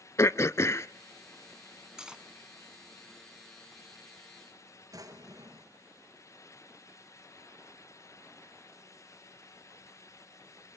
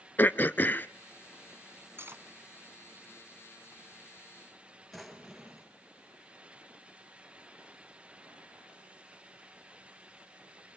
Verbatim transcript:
(no speech)